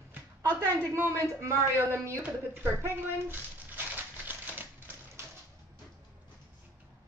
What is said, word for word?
Authentic moment, Mario Lemieux for the Pittsburgh Penguins.